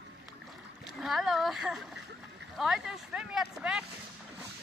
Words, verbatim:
Hallo. Leute, ich schwimme jetzt weg.